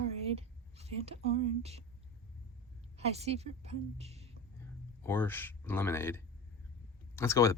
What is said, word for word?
Powerade, Fanta Orange, High C Fruit Punch. Or sh lemonade. Let's go with